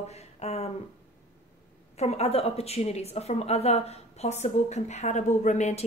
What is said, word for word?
um, from other opportunities or from other possible compatible romantic